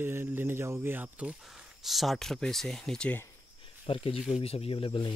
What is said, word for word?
लेने जाओगे आप तो साठ रुपये से नीचे पर के जी कोई भी सब्ज़ी अवेलेबल नहीं।